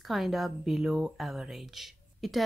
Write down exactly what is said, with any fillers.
kind of below average. It has